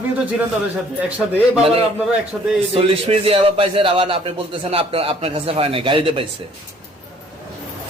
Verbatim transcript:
আপনি তো ছিলেন তাদের সাথে একসাথে বাবা আপনারা একসাথে চল্লিশ মিনিট দিয়ে আবার পাইছে আবার আপনি বলতেছেন আপনার আপনার কাছে হয় না গাড়িতে পাইছে